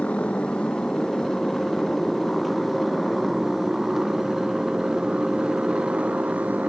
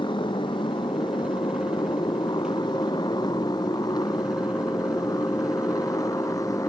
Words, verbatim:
(no speech)